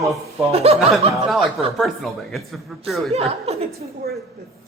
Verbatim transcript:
a phone. It's not like for a personal thing. It's purely yeah, for... Yeah, it's for the